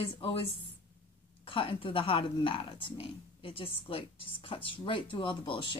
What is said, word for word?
It's always cutting through the heart of the matter to me. It just like just cuts right through all the bullshit.